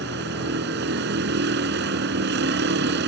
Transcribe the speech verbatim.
(no speech)